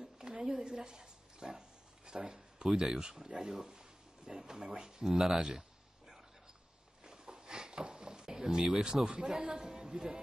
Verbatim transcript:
Que me ayudes, gracias. Bueno, está bien. Pójdę już. Ja yo, ja yo me voy. Na razie. Miłych snów.